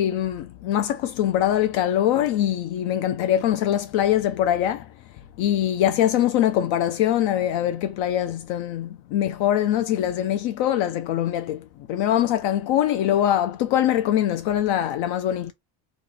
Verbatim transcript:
más acostumbrado al calor y, y me encantaría conocer las playas de por allá. Y así hacemos una comparación, a ver, a ver qué playas están mejores, ¿no? Si las de México o las de Colombia. Te- primero vamos a Cancún y luego a... ¿Tú cuál me recomiendas? ¿Cuál es la, la más bonita?